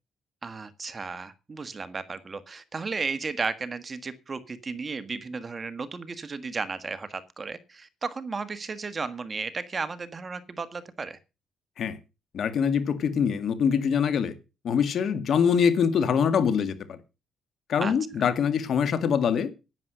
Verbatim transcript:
আচ্ছা, বুঝলাম ব্যাপারগুলো। তাহলে এই যে ডার্ক এনার্জির যে প্রকৃতি নিয়ে বিভিন্ন ধরনের নতুন কিছু যদি জানা যায় হঠাৎ করে, তখন মহাবিশ্বের যে জন্ম নিয়ে এটা কি আমাদের ধারণা কি বদলাতে পারে? হ্যাঁ, ডার্ক এনার্জি প্রকৃতি নিয়ে নতুন কিছু জানা গেলে মহাবিশ্বের জন্ম নিয়ে কিন্তু ধারণাটাও বদলে যেতে পারে। কারণ আচ্ছা, ডার্ক এনার্জি সময়ের সাথে বদলালে